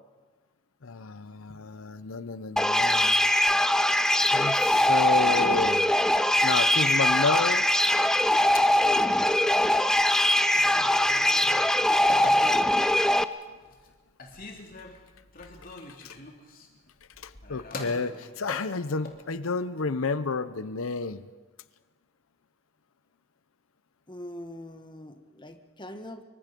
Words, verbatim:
Uh, no, no, no, no. So, no, choose my number. Así se traje todos mis chuchulucos. Okay. So I, I don't I don't remember the name. Mm, like kind of